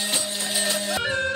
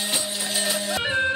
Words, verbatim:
(no speech)